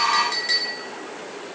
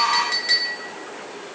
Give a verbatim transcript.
(no speech)